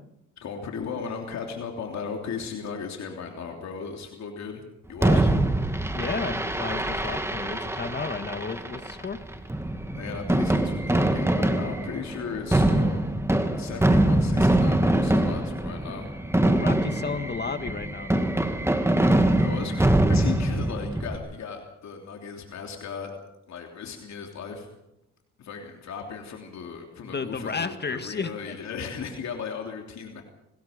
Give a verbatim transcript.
It's going pretty well, man. I'm catching up on that O K C Nuggets game right now, bro. It's real good. You watch it? Yeah. It's timeout right now. What's the score? Man, I think it's really right now. I'm pretty sure it's seventy-one sixty-nine or something right now. I'm just selling the lobby right now. Bro, it's crazy because like you got you got the Nuggets mascot like risking his life. Fucking dropping from the from the, the, the rafters, yeah. yeah. And then you got like other teams